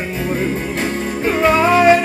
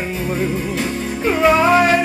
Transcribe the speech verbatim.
Right.